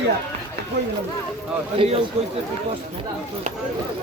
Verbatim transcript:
কই গেলাম?